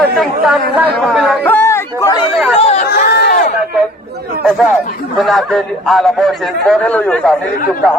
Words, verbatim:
Esa, sinabi, alam mo, si Borrello yun, sa